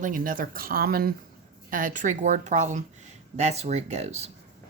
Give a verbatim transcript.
Another common uh, trig word problem, that's where it goes.